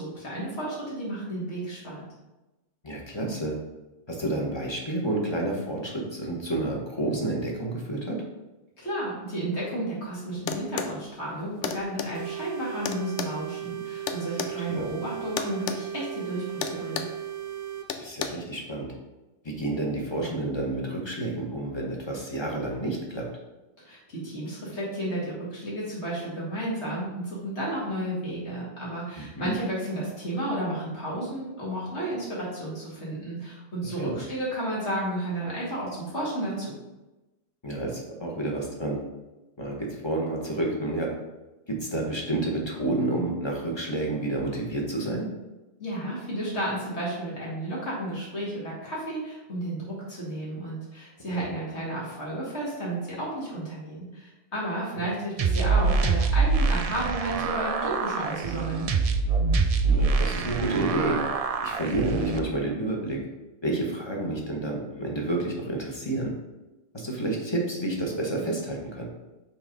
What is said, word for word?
So kleine Fortschritte, die machen den Weg spannend. Ja, klasse. Hast du da ein Beispiel, wo ein kleiner Fortschritt zu zu 'ner großen Entdeckung geführt hat? Klar, die Entdeckung der kosmischen Hintergrundstrahlung begann mit einem scheinbar harmlosen Rauschen. Und solche kleinen Toll. Beobachtungen können wirklich echte Durchbrüche bringen. Das ist ja richtig spannend. Wie gehen denn die Forschenden dann mit Rückschlägen um, wenn etwas jahrelang nicht klappt? Die Teams reflektieren dann die Rückschläge zum Beispiel gemeinsam und suchen dann auch neue Wege. Aber Mhm. manche wechseln das Thema oder machen Pausen, um auch neue Inspirationen zu finden. Und so Ja. Rückschläge kann man sagen, gehören dann einfach auch zum Forschen dazu. Ja, ist auch wieder was dran. Mal geht's vor und mal zurück. Nun ja, gibt's da bestimmte Methoden, um nach Rückschlägen wieder motiviert zu sein? Ja, viele starten zum Beispiel mit einem lockeren Gespräch oder Kaffee, um den Druck zu nehmen. Und sie halten dann kleine Erfolge fest, damit sie auch nicht untergehen. Aber vielleicht hilft es ja auch, seine eigenen Aha-Momente oder Anekdoten zu sammeln. Ja, das ist eine gute Idee. Ich verliere nämlich manchmal den Überblick, welche Fragen mich denn dann am Ende wirklich noch interessieren. Hast du vielleicht Tipps, wie ich das besser festhalten kann?